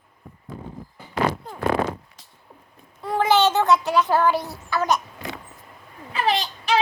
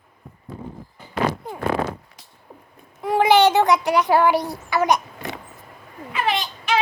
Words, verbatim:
Mulai itu kata sorry, അവിടെ അവിടെ